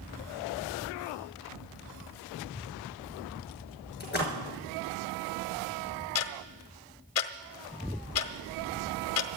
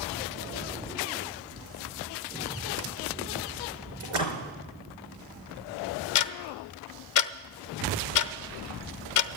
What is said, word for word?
(no speech)